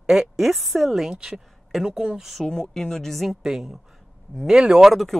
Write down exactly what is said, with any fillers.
é excelente no consumo e no desempenho. Melhor do que o